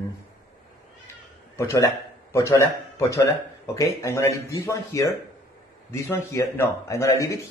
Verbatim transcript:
Pochola, pochola, pochola. Okay, I'm gonna leave this one here. This one here. No, I'm gonna leave it here.